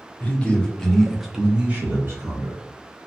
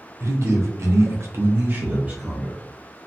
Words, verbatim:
Will you give any explanation of his conduct?